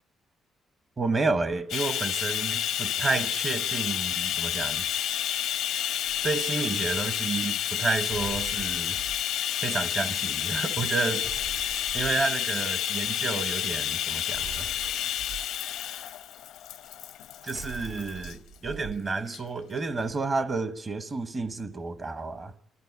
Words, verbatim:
我没有诶，因为我本身不太确定怎么讲，对心理学的东西不太说是非常相信。我觉得，因为他那个研究有点怎么讲呢，就是有点难说，有点难说它的学术性是多高啊。